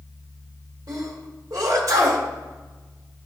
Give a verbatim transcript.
(no speech)